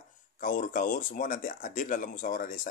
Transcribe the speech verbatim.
kaur-kaur semua nanti hadir dalam musyawarah desa